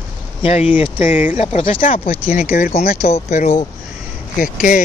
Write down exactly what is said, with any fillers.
Y ahí este, la protesta pues tiene que ver con esto, pero es que